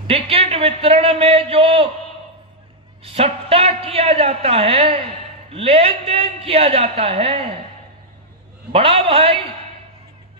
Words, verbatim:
ticket वितरण में जो सट्टा किया जाता है, लेन देन किया जाता है, बड़ा भाई